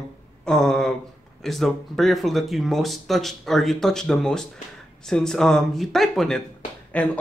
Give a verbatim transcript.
uh, is the peripheral that you most touched or you touched the most, since um, you type on it. And